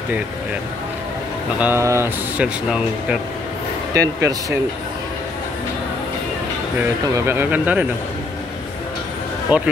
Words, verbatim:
Dito, ayan. Naka-sales ng ten percent. Ito, gaganda rin, oh.